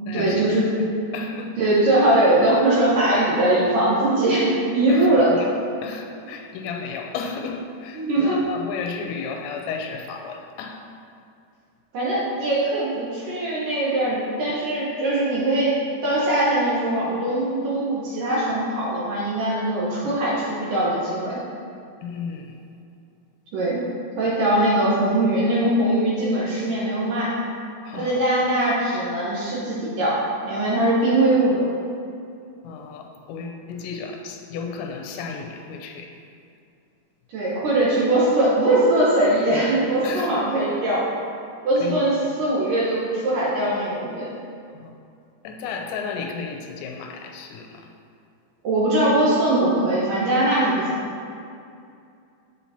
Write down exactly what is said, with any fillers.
对，就是对，最好有一个会说法语的，以防自己迷路了。应该没有。那为了去旅游还要再学法文。反正也可以不去那个地儿，但是就是你可以到夏天的时候往东东部其他省跑的话，应该能有出海出去钓的机会。嗯。对，可以钓那个红鱼，那个红鱼基本市面没有卖，它在加拿大只能是自己钓，因为它是濒危物种。呃，我会记着，有可能下一年会去。对，或者去波士顿，波士顿随意，波士顿好像可以钓，波士顿四五月就出海钓那种鱼。但在在那里可以直接买来吃吗？我不知道波士顿可不可以，反正加拿大是不行。